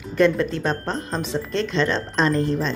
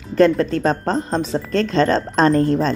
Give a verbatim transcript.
गणपति बाप्पा हम सबके घर अब आने ही वाले।